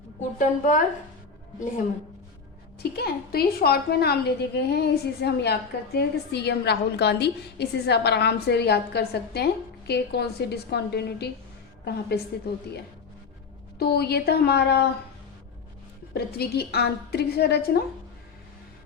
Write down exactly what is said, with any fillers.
Gutenberg Lehmann, ठीक है। तो ये शॉर्ट में नाम दे दिए गए हैं, इसी से हम याद करते हैं कि सीएम राहुल गांधी, इसी से आप आराम से याद कर सकते हैं कि कौन सी डिसकंटिन्यूटी कहाँ पे स्थित होती है। तो ये था हमारा पृथ्वी की आंतरिक संरचना।